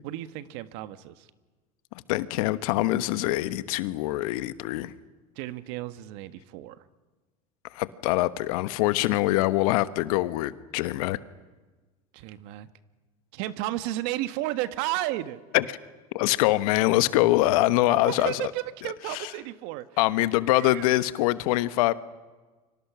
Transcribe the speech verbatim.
What do you think Cam Thomas is? I think Cam Thomas is an eighty-two or eighty-three. Jaden McDaniels is an eighty-four. I thought I think, unfortunately, I will have to go with J-Mac. J-Mac. Cam Thomas is an eighty-four. They're tied. Let's go, man. Let's go. Uh, I know. I, I, I, I, Cam Thomas eighty-four. I mean, the brother did score twenty-five